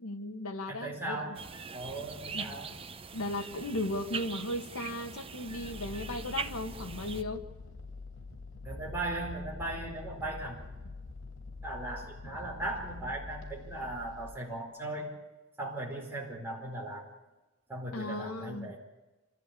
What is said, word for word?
Ừm, Đà Lạt À, á, tại đi sao? Ồ, tại sao? Đà Lạt cũng được nhưng mà hơi xa, chắc đi vé máy bay có đắt không? Khoảng bao nhiêu? Vé máy bay á, vé máy bay nếu mà bay thẳng Đà Lạt thì khá là đắt, nhưng mà anh đang tính là vào Sài Gòn chơi, xong rồi đi xe giường nằm lên Đà Lạt, xong rồi từ Đà Lạt bay À, về.